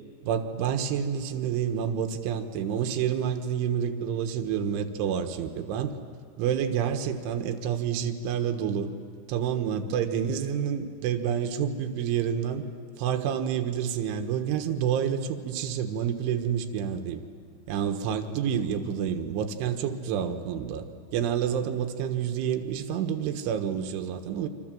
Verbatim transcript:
Bak ben şehrin içinde değilim. Ben Batı kentteyim. Ama şehrin merkezine yirmi dakikada ulaşabiliyorum. Metro var çünkü. Ben böyle gerçekten etrafı yeşilliklerle dolu. Tamam mı? Hatta Denizli'nin de bence çok büyük bir yerinden farkı anlayabilirsin yani. Böyle gerçekten doğayla çok iç içe manipüle edilmiş bir yerdeyim. Yani farklı bir yapıdayım. Batı kent çok güzel bu konuda. Genelde zaten Batı kent yüzde yetmişi falan dublekslerden oluşuyor zaten. O